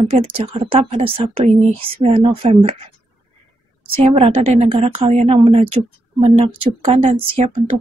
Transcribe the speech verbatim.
Mampir di Jakarta pada Sabtu ini, sembilan November. Saya berada di negara kalian yang menakjub, menakjubkan dan siap untuk